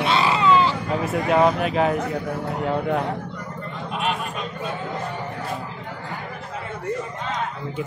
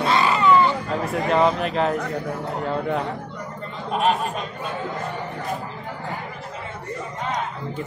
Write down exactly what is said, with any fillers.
Gak bisa jawabnya guys katanya. Ya udah.